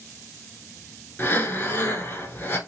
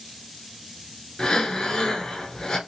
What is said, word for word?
(no speech)